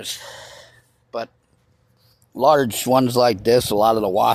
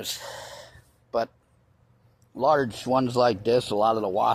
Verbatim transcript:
But large ones like this, a lot of the wasp